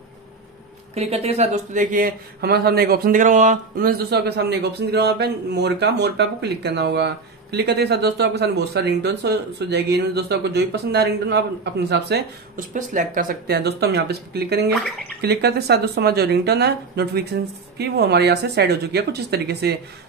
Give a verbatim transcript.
Click करते के साथ दोस्तों देखिए हमारे सामने एक ऑप्शन दिख रहा होगा, उनमें से दोस्तों आपके सामने एक ऑप्शन दिख रहा होगा मोर का, मोर पे आपको क्लिक करना होगा। क्लिक करते के साथ दोस्तों आपके सामने बहुत सारी रिंगटोन सो जाएगी। इनमें दोस्तों आपको जो भी पसंद है रिंगटोन आप अपने हिसाब से उस पर सिलेक्ट कर सकते हैं। दोस्तों हम यहाँ पे क्लिक करेंगे। क्लिक करते के साथ दोस्तों हमारा जो रिंगटोन है नोटिफिकेशन की वो हमारे यहाँ से सेट हो चुकी है कुछ इस तरीके से।